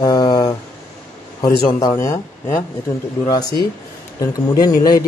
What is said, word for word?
uh, horizontalnya ya, itu untuk durasi, dan kemudian nilai di